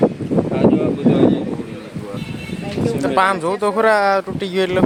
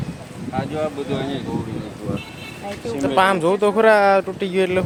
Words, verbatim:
આ જો આ બધું અહીંયા ગોળી નાખ્યું. આમ જોઉં તો ખરા તૂટી ગયું એટલે